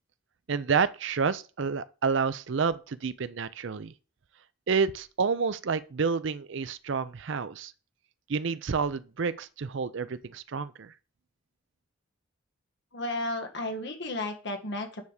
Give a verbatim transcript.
And that trust al- allows love to deepen naturally. It's almost like building a strong house. You need solid bricks to hold everything stronger. Well, I really like that metaphor